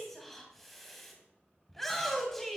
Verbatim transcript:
Oh,